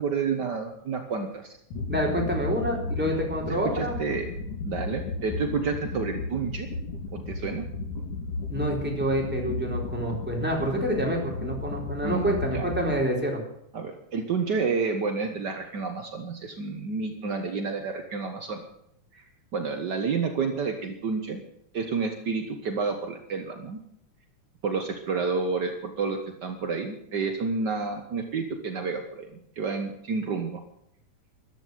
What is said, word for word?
acuerdo de una, unas cuantas. Dale, cuéntame una y luego te cuento otra. ¿Escuchaste? Dale. ¿Tú escuchaste sobre el punche? ¿O te suena? No, es que yo de Perú yo no conozco nada. Por eso que te llamé, porque no conozco nada. No, cuéntame, ya. cuéntame desde cero. A ver, el tunche, eh, bueno, es de la región Amazonas. Es un mito, una leyenda de la región Amazonas. Bueno, la leyenda cuenta de que el tunche es un espíritu que vaga por la selva, ¿no? Por los exploradores, por todos los que están por ahí. Eh, es una, un espíritu que navega por ahí, que va en, sin rumbo.